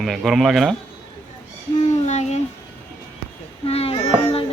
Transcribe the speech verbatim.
গরম লাগে না?